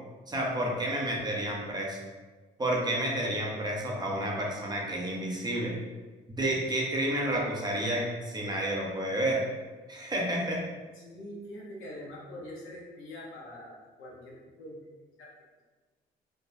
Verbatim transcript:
O sea, ¿por qué me meterían preso? ¿Por qué meterían preso a una persona que es invisible? ¿De qué crimen lo acusarían si nadie lo puede ver? Sí, fíjate que además podría ser espía para cualquier tipo de inteligencia artificial.